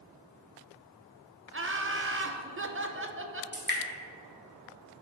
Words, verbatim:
(no speech)